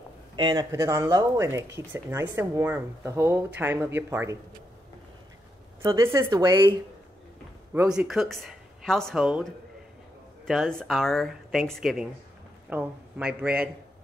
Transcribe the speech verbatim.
And I put it on low, and it keeps it nice and warm the whole time of your party. So this is the way Rosie Cook's household does our Thanksgiving. Oh, my bread